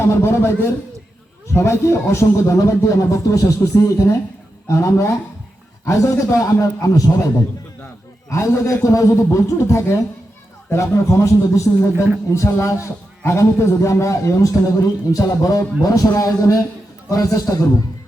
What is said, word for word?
আমার বড় ভাইদের সবাইকে অসংখ্য ধন্যবাদ দিয়ে আমার বক্তব্য শেষ করছি এখানে। আর আমরা আয়োজকে তো আমরা আমরা সবাই দেয় আয়োজকের কোনো যদি ভুল ত্রুটি থাকে তাহলে আপনারা ক্ষমা সুন্দর দৃষ্টিতে দেখবেন। ইনশাল্লাহ আগামীতে যদি আমরা এই অনুষ্ঠানটা করি ইনশাল্লাহ বড় বড় সড় আয়োজনে করার চেষ্টা করব।